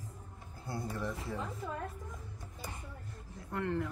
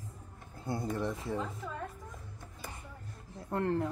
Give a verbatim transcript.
Gracias. ¿Cuánto esto? Un